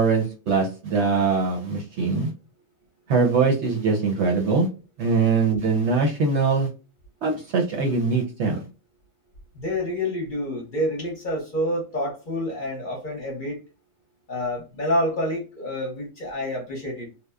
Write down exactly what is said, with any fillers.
Lawrence plus the machine. Her voice is just incredible, and the National have such a unique sound. They really do. Their lyrics are so thoughtful and often a bit uh, melancholic, uh, which I appreciate it.